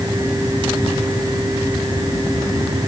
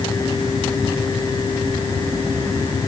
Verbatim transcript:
(no speech)